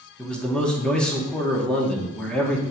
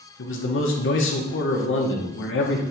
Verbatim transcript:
It was the most noisome quarter of London, where everything